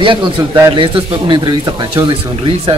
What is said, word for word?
Quería consultarle, esto es una entrevista para el show de Sonrisa.